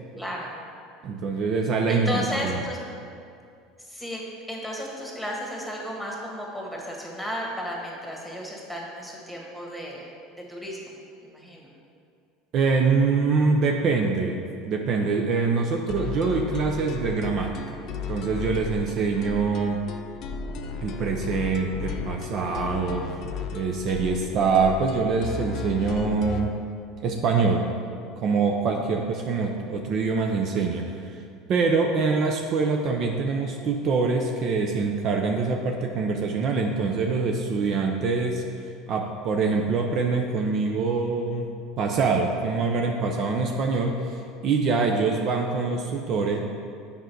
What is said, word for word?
claro. Entonces esa es la Entonces, intención. tus sí, entonces tus clases es algo más como conversacional para mientras ellos están en su tiempo de de turismo, me imagino. Eh, mm, depende, depende. Eh, nosotros, yo doy clases de gramática, entonces yo les enseño el presente, el pasado, eh, serie estar, pues yo les enseño español, como cualquier, pues como otro idioma se enseña. Pero en la escuela también tenemos tutores que se encargan de esa parte conversacional, entonces los estudiantes, a- por ejemplo, aprenden conmigo pasado, cómo hablar en pasado en español, y ya ellos van con los tutores